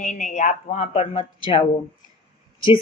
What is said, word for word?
नहीं नहीं आप वहाँ पर मत जाओ। जिस